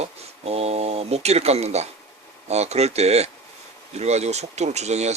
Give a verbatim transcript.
어, 목기를 깎는다. 아, 그럴 때 이를 가지고 속도를 조정해야